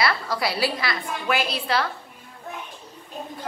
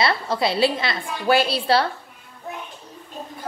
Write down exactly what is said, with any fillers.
Yeah? Okay, Linh asks, where is the